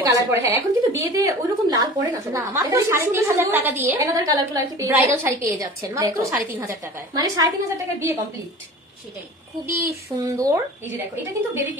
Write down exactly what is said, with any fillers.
Colour পরে। হ্যাঁ এখন কিন্তু বিয়েতে ওইরকম লাল পরে না, মাত্র সাড়ে তিন হাজার টাকা দিয়ে এনাদের কালারফুল আর কি ব্রাইডাল শাড়ি পেয়ে যাচ্ছেন মাত্র সাড়ে তিন হাজার টাকায়, মানে সাড়ে তিন হাজার টাকায় বিয়ে কমপ্লিট। সেটাই খুবই সুন্দর। এই যে দেখো এটা কিন্তু বেবি